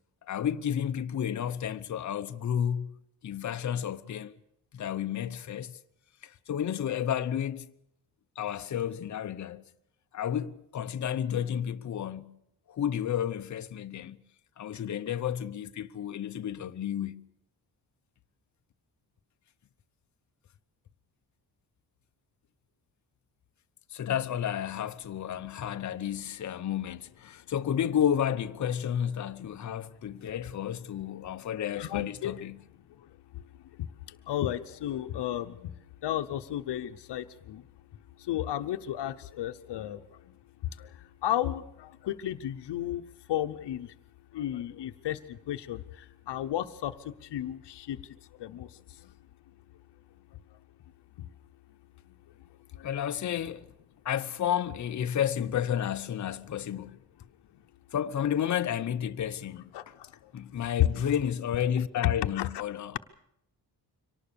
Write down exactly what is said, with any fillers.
Are we giving people enough time to outgrow the versions of them that we met first? So we need to evaluate ourselves in that regard. Are we continually judging people on who they were when we first met them? And we should endeavor to give people a little bit of leeway. So that's all I have to um, add at this uh, moment. So could we go over the questions that you have prepared for us to um, further explore this topic? All right, so um, that was also very insightful. So I'm going to ask first, uh, how quickly do you form a, a, a first impression, and what subtle cue shapes it the most? Well, I'll say I form a, a first impression as soon as possible. From from the moment I meet a person, my brain is already firing on all on